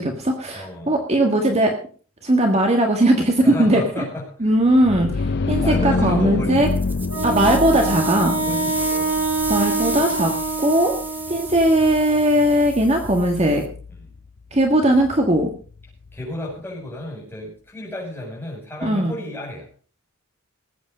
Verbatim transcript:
적이 없어? 어. 어 이거 뭐지? 내 순간 말이라고 생각했었는데 음 흰색과 검은색 아 말보다 작아. 말보다 작고 흰색이나 검은색 걔보다는 크고 걔보다 크다기보다는 이제 크기를 따지자면은 사람의 음. 허리 아래야.